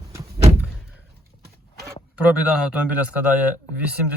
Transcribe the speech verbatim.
Пробіг даного автомобіля складає вісімдесят